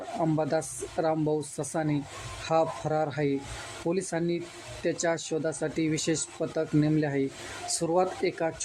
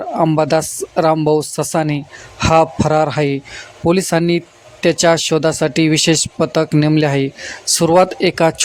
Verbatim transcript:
अंबादास रामभाऊ ससाने हा फरार आहे. पोलिसांनी त्याच्या शोधासाठी विशेष पथक नेमले आहे. सुरुवात एका